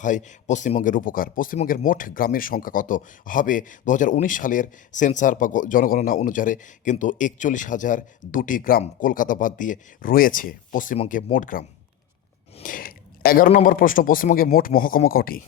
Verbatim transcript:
খায় পশ্চিমবঙ্গের রূপকার। পশ্চিমবঙ্গের মোট গ্রামের সংখ্যা কত হবে দু হাজার উনিশ সালের সেন্সার বা জনগণনা অনুসারে কিন্তু একচল্লিশ হাজার দুটি গ্রাম কলকাতা বাদ দিয়ে রয়েছে পশ্চিমবঙ্গে মোট গ্রাম। এগারো নম্বর প্রশ্ন, পশ্চিমবঙ্গে মোট মহকুমা কটি?